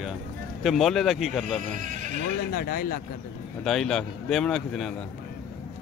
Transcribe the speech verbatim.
ते मुल एदा की करदा पिया? मुल इंदा ढाई लाख कर दे। ढाई लाख देवना कितने दा?